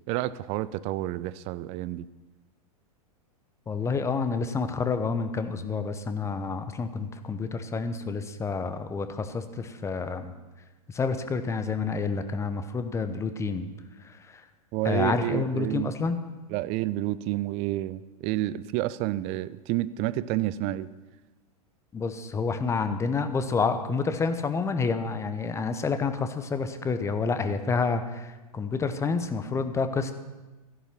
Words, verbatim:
ايه رأيك في حوار التطور اللي بيحصل الايام دي؟ والله اه انا لسه متخرج اه من كام اسبوع. بس انا اصلا كنت في كمبيوتر ساينس ولسه واتخصصت في سايبر سيكيورتي. يعني زي ما انا قايل لك انا المفروض بلو تيم. هو آه ايه عارف ايه ايه بلو تيم ايه اصلا؟ لا، ايه البلو تيم وايه ايه ال... في اصلا التيم التيمات التانية اسمها ايه؟ بص هو احنا عندنا، بص هو كمبيوتر ساينس عموما هي، يعني انا اسالك انا اتخصصت سايبر سيكيورتي، هو لا هي فيها كمبيوتر ساينس المفروض ده قسم